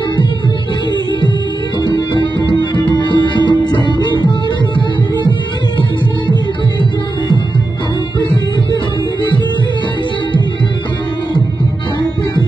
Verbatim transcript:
(no speech)